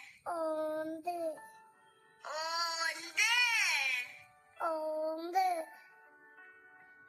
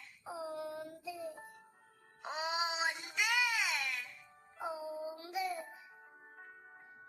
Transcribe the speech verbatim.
ഓന്ത് ഓന്ത് ഓന്ത്